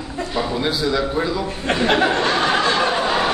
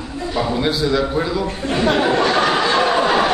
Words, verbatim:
para ponerse de acuerdo.